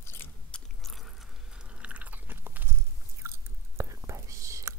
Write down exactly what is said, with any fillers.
Kırk beş